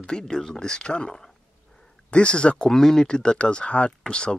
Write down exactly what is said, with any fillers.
videos on this channel. This is a community that has had to survive